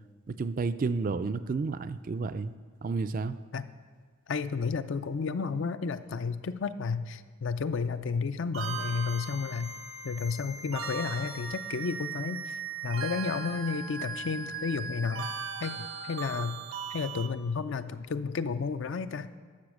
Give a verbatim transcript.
nói chung tay chân đồ cho nó cứng lại kiểu vậy. Ông thì sao? À, đây tôi nghĩ là tôi cũng giống ông á, ý là tại trước hết là là chuẩn bị là tiền đi khám bệnh này, rồi xong là rồi, rồi xong khi mà khỏe lại á, thì chắc kiểu gì cũng phải làm mấy cái như ông á, đi, đi tập gym, tập thể dục này nọ, hay hay là hay là tụi mình không là tập trung một cái bộ môn nào đó ấy ta.